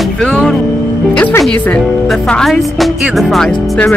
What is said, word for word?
Food, it's pretty decent. The fries, eat the fries. They're